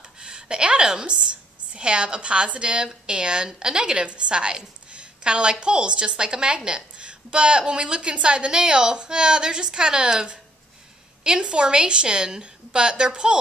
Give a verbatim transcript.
The atoms have a positive and a negative side, kind of like poles, just like a magnet. But when we look inside the nail, uh, they're just kind of in formation, but they're poles.